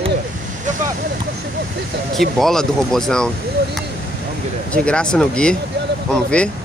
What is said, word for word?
Que bola do robozão. De graça no Gui. Vamos ver?